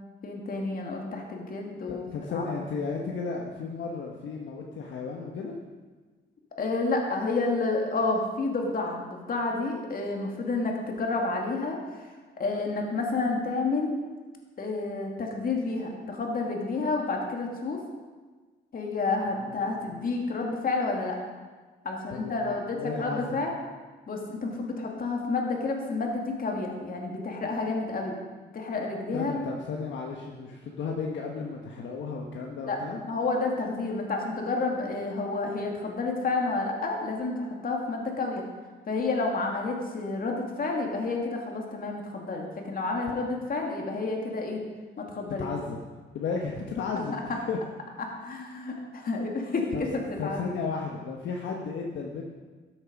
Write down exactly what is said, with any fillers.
فين تاني؟ انا قلت تحت الجلد طب وفي ثانية، انت العظم. يعني انت كده في مرة في موتي حيوان وكده؟ آه لا، هي ال- اه في ضفدعة الضفدعة دي آه، المفروض انك تجرب عليها آه، انك مثلا تعمل آه، تخدير ليها، تخدر رجليها وبعد كده تشوف هي هت- هتديك رد فعل ولا لا. علشان انت طب لو اديت لك زي رد حسب. فعل، بص انت المفروض بتحطها في مادة كده، بس المادة دي كاوية يعني بتحرقها جامد قوي، بتحرق ثانية، رجليها. طب ثانية معلش، انتوا مش بتدوها بنج قبل ما تحرقوها والكلام ده لا، وبتاع؟ ما هو ده التخدير، ما انت عشان تجرب آه، هو هي اتخدرت فعلا ولا لا، لازم تحطها في مادة كاوية. فهي لو ما عملتش ردة فعل يبقى هي كده خلاص تمام اتخدرت، لكن لو عملت ردة فعل يبقى هي كده ايه، ما اتخدرتش. بتتعذب. يبقى هي كده بتتعذب. كده طب س- طب بتتعذب. ثانية واحدة، لو في حد ادى البنت